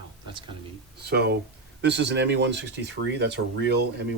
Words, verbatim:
That's kind of neat. So this is an M E one sixty-three. That's a real M E